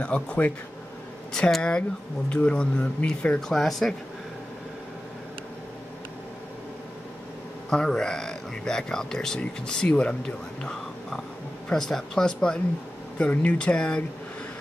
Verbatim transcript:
A quick tag, we'll do it on the MeFair Classic. Alright, let me back out there so you can see what I'm doing. Uh, press that plus button, go to new tag,